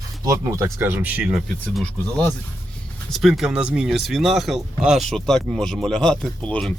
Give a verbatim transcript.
вплотну, так скажемо, щільно під сидушку залазить. Спинка в нас змінює свій нахил, а що так ми можемо лягати, положимо